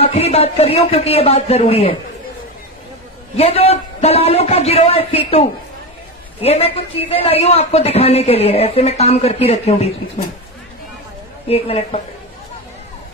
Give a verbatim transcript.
आखिरी बात कर रही हूं क्योंकि ये बात जरूरी है। ये जो दलालों का गिरोह है सीटू, ये मैं कुछ चीजें लाई हूं आपको दिखाने के लिए। ऐसे मैं काम करती रहती हूँ बीच बीच में। एक मिनट पर